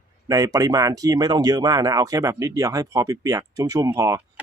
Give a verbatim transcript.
ในปริมาณที่ไม่ต้องเยอะมากนะเอาแค่แบบนิดเดียวให้พอเปียกๆชุ่มๆพอ